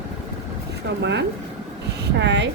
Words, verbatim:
সমান ষাট